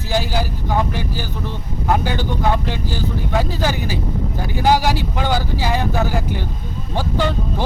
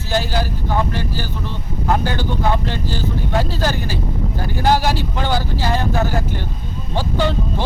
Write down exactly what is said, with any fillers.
CI గారికి complaint చేసుడు, హండ్రెడ్కు complaint చేసుడు, ఇవన్నీ జరిగినాయి. జరిగినా కానీ ఇప్పటి వరకు న్యాయం జరగట్లేదు. మొత్తం